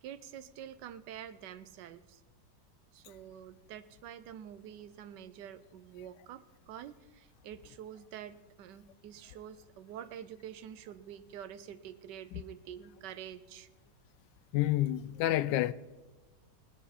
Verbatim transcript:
Kids still compare themselves. So that's why the movie is a major woke up call. It shows that uh, it shows what education should be: curiosity, creativity, courage. Hmm, correct, correct.